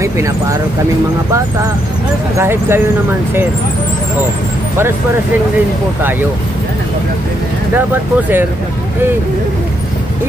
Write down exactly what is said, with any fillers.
Pinapaaral kaming mga bata, kahit kayo naman sir. Oh, pares-pares rin rin po tayo. Dapat po sir, eh,